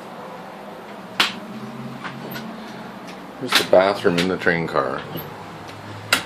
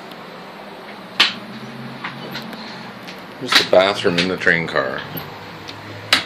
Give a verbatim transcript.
Here's the bathroom in the train car.